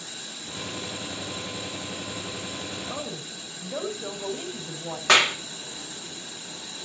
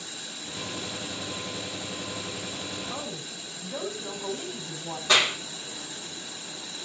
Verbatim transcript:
Oh, those don't go into the water.